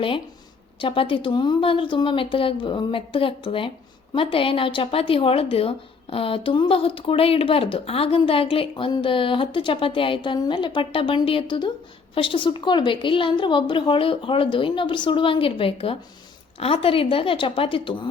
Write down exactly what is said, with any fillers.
ಚಪಾತಿ ತುಂಬ ಅಂದರೆ ತುಂಬ ಮೆತ್ತಗಾಗಿ ಮೆತ್ತಗಾಗ್ತದೆ. ಮತ್ತು ನಾವು ಚಪಾತಿ ಹೊಳೆದು ತುಂಬ ಹೊತ್ತು ಕೂಡ ಇಡಬಾರ್ದು. ಆಗಂದಾಗಲೇ ಒಂದು ಹತ್ತು ಚಪಾತಿ ಆಯ್ತು ಅಂದಮೇಲೆ ಪಟ್ಟ ಬಂಡಿ ಎತ್ತೋದು ಫಸ್ಟ್ ಸುಟ್ಕೊಳ್ಬೇಕು. ಇಲ್ಲಾಂದರೆ ಒಬ್ಬರು ಹೊಳು ಹೊಳೆದು ಇನ್ನೊಬ್ರು ಸುಡುವಂಗಿರ್ಬೇಕು. ಆ ಥರ ಇದ್ದಾಗ ಚಪಾತಿ ತುಂಬ